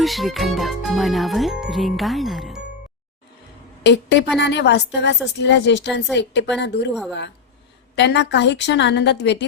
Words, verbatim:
श्रीखंड मनावर रेंगाळणार. एकटेपणाने वास्तव्यास असलेल्या ज्येष्ठांचा एकटेपणा दूर व्हावा, त्यांना काही क्षण आनंदात व्यतीत